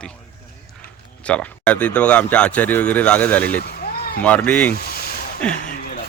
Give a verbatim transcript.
वरती. चला आता इथं बघा आमचे आचार्य वगैरे जागे झालेले आहेत. मॉर्निंग.